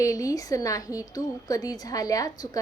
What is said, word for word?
केलीस नाही तू कधी झाल्या चुका